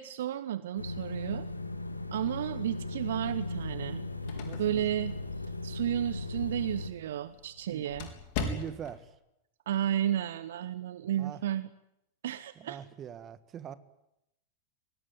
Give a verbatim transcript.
Sormadım soruyu ama bitki var bir tane. Böyle suyun üstünde yüzüyor çiçeği. Nilüfer. Aynen, aynen Nilüfer. Ah, ah ya, tüh.